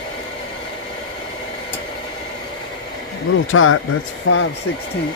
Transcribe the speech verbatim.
A little tight, but that's five sixteenths.